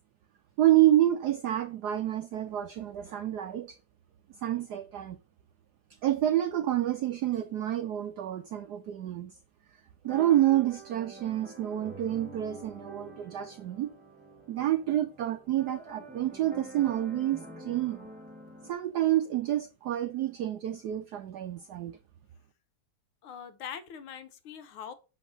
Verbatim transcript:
One evening, I sat by myself watching the sunlight, sunset, and it felt like a conversation with my own thoughts and opinions. There are no distractions, no one to impress, and no one to judge me. That trip taught me that adventure doesn't always scream. Sometimes it just quietly changes you from the inside. Uh, that reminds me how